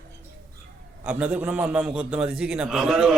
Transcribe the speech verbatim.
আপনাদের কোনো মামলা মোকদ্দমা দিছে কিনা?